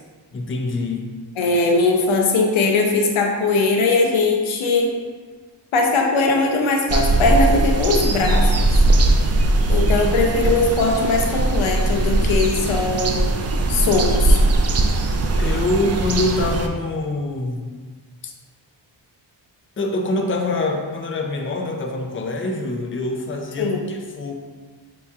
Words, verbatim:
Entendi. É, minha infância inteira eu fiz capoeira e a gente faz capoeira muito mais com as pernas do que com os braços. Então eu prefiro um esporte mais completo do que só socos. Eu, quando eu tava no. Eu, eu- quando eu tava. Quando eu era menor, né, eu tava no colégio, eu fazia Sim. Kung Fu.